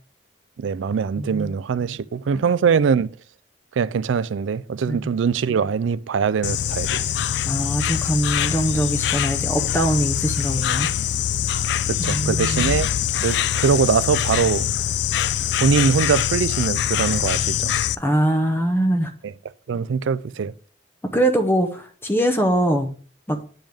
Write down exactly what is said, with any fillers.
네, 마음에 안 음. 들면은 화내시고 그냥 평소에는 그냥 괜찮으신데 어쨌든 네. 좀 눈치를 많이 봐야 되는 스타일이에요. 아 좀 감정적이시거나 이제 업다운이 있으신가 보네요. 그쵸. 그 대신에 그 그러고 나서 바로 본인 혼자 풀리시는 그런 거 아시죠? 아. 네, 딱 그런 성격이세요. 아 그래도 뭐 뒤에서 막